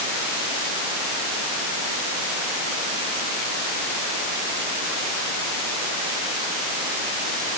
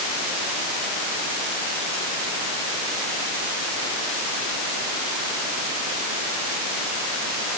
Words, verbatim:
(no speech)